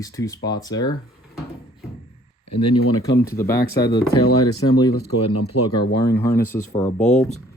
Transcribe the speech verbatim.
these two spots there. And then you want to come to the back side of the taillight assembly. Let's go ahead and unplug our wiring harnesses for our bulbs.